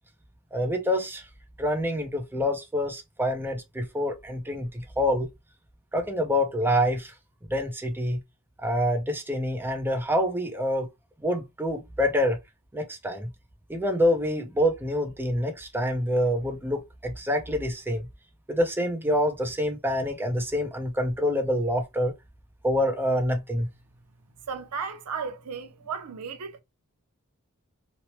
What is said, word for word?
Uh, with us turning into philosophers five minutes before entering the hall, talking about life, density, uh, destiny, and uh, how we uh, would do better next time, even though we both knew the next time uh, would look exactly the same, with the same chaos, the same panic, and the same uncontrollable laughter over uh, nothing. Sometimes I think what made it